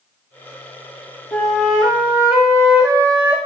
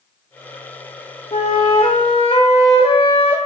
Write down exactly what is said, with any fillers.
(no speech)